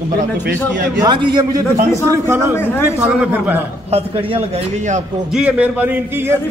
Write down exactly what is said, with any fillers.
पेश किया गया। हाँ जी, ये मुझे थानों में फिर हथकड़ियाँ लगाई गई हैं आपको जी, ये मेहरबानी इनकी। ये